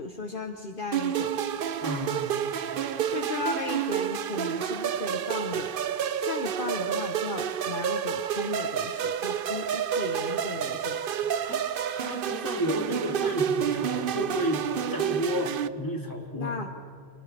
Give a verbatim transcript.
比如说像鸡蛋那种，最重要的一点可能是不可以放油，像你放油的话，就要拿那种尖的东西，就一点点的那种。放油那个会会不会炸锅容易炒糊？那